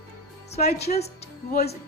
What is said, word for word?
So I just was